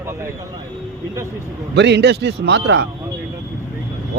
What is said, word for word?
ಬರೀ ಇಂಡಸ್ಟ್ರೀಸ್ ಮಾತ್ರ.